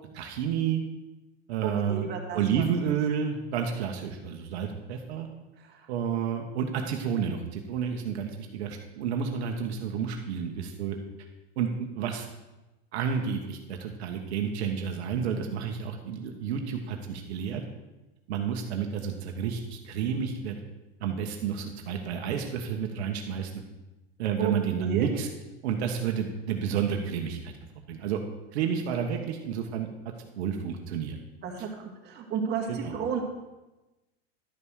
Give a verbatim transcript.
Tahini, äh, Oliven, das war's. Olivenöl, ganz klassisch, also Salz, Pfeffer, äh, und, ah, Zitrone noch. Zitrone ist 'n ganz wichtiger St und da muss man halt so 'n bisschen rumspielen, bis du und was angeblich der totale Gamechanger sein soll, das mache ich auch YouTube hat's mich gelehrt. Man muss, damit er sozusagen richtig cremig wird, am besten noch so zwei, drei Eiswürfel mit reinschmeißen, äh, wenn man den dann Okay. mixt und das würde 'ne besondere Cremigkeit hervorbringen. Also, cremig war er wirklich, insofern hat's wohl funktioniert. Das hat gut und du hast Genau. Zitron